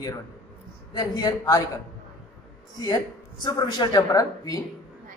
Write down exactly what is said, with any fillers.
Here only. Then here auricle. Here superficial temporal vein.